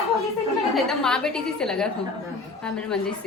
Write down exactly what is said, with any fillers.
मा बेटी से लगा था हाँ मेरे मंदिर से